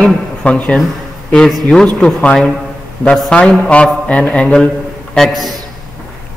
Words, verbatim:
sine function is used to find the sine of an angle x.